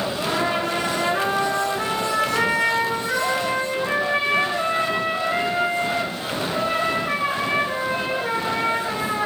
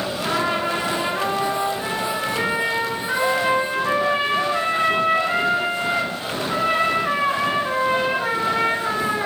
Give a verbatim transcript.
(no speech)